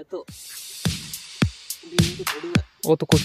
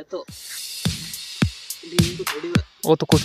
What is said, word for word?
तो वो तो कुछ